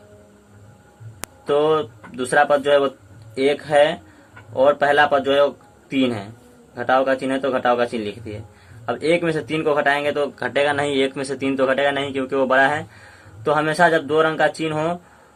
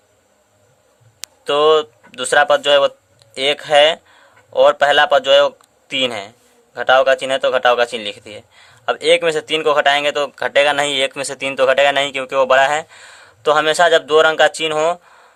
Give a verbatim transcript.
तो दूसरा पद जो है वो एक है और पहला पद जो है वो तीन है। घटाव का चिन्ह है तो घटाव का चिन्ह लिख दिए। अब एक में से तीन को घटाएंगे तो घटेगा नहीं, एक में से तीन तो घटेगा नहीं क्योंकि वो बड़ा है। तो हमेशा जब दो रंग का चिन्ह हो